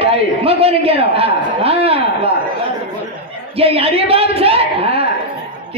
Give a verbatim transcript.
मग कोण केलं? हा जे याडी बाब છે